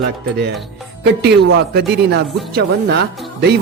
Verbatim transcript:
ಕಟ್ಟಿರುವ ಕದಿರಿನ ಗುಚ್ಛವನ್ನ ದೈವ